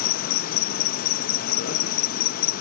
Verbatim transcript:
(no speech)